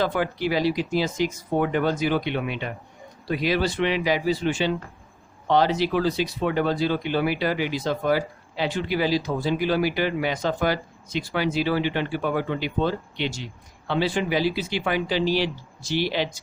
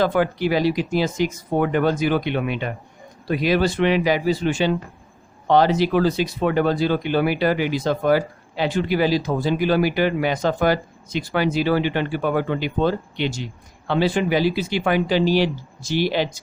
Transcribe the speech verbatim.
Of earth की value कितनी है, six four double zero kilometre. तो हेयर वो student that we solution are is equal to six four double zero kilometre, radius of earth, altitude की value thousand kilometre, mass of earth six point zero into ten की power twenty four के जी। हमने student value किसकी find करनी है, जी H